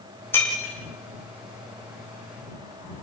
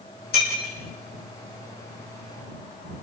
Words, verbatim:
(no speech)